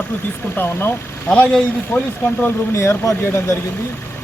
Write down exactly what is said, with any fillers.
తీసుకుంటా ఉన్నాం. అలాగే ఇది పోలీస్ కంట్రోల్ రూమ్ని ఏర్పాటు చేయడం జరిగింది.